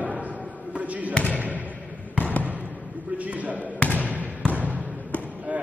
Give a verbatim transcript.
più precisa, più precisa.